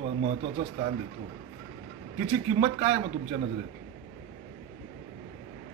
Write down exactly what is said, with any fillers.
महत्वाचं स्थान देतो. तिची किंमत काय मग तुमच्या नजरेत?